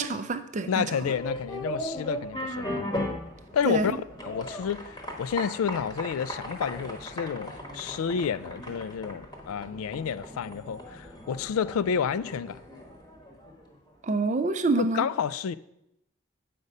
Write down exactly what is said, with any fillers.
炒饭，对，那肯定，那肯定，这种稀的肯定不是。但是我不知道，我其实我现在就脑子里的想法就是，我吃这种湿一点的，就是这种啊、呃、黏一点的饭之后，我吃着特别有安全感。哦，为什么呢？就刚好是